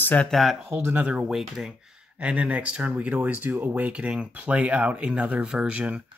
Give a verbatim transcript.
set that, hold another Awakening, and then next turn we could always do Awakening, play out another version